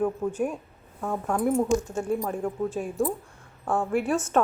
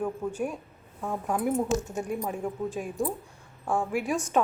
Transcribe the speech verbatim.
ಪೂಜೆ ಬ್ರಾಹ್ಮಿ ಮುಹೂರ್ತದಲ್ಲಿ ಮಾಡಿರೋ ಪೂಜೆ ಇದು. Video start